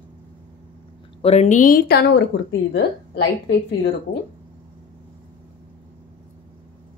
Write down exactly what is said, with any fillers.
ஒரு நீட்டான ஒரு குர்த்தி. இது லைட் வெயிட் ஃபீல் இருக்கும்.